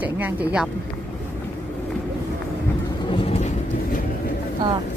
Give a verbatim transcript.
Chạy ngang chạy dọc. À.